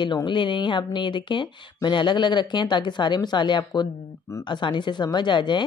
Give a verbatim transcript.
लौंग ले लेनी है आपने। ये देखें मैंने अलग अलग रखे हैं ताकि सारे मसाले आपको आसानी से समझ आ जाएं।